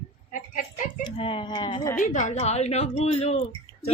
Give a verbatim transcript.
হ্যাঁ হ্যাঁ লাল না হলো